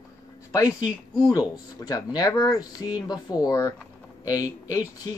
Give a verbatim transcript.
spicy oodles, which I've never seen before. A H T